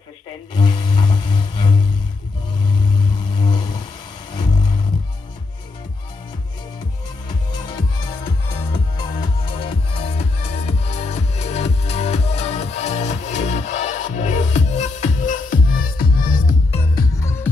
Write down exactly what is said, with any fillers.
Verständlich.